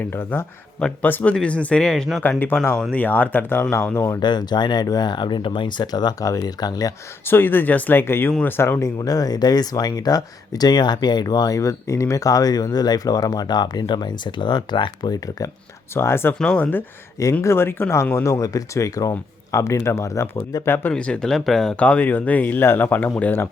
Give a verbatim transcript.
அப்படின்றது தான். But Pasupathi business சரியாயிடுச்சுன்னா கண்டிப்பாக நான் வந்து யார் தடுத்தாலும் நான் வந்து உங்கள்கிட்ட ஜாயின் ஆகிடுவேன் அப்படின்ற மைண்ட் செட்டில் தான் காவேரி இருக்காங்க இல்லையா. ஸோ இது ஜஸ்ட் லைக் இவங்க சரௌண்டிங் கூட டைவர்ஸ் வாங்கிட்டா விஜயும் ஹாப்பி ஆகிடுவான், இவ இனிமேல் காவேரி வந்து லைஃப்பில் வரமாட்டா அப்படின்ற மைண்ட் செட்டில் தான் ட்ராக் போயிட்டுருக்கேன். ஸோ ஆஸ் ஆஃப் நோ வந்து எங்கள் வரைக்கும் நாங்கள் வந்து உங்களை பிரித்து வைக்கிறோம் அப்படின்ற மாதிரி தான் போகுது. இந்த பேப்பர் விஷயத்தில் இப்போ காவேரி வந்து இல்லை அதெல்லாம் பண்ண முடியாது, நான்